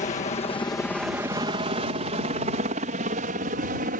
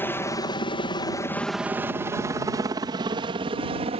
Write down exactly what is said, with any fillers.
(no speech)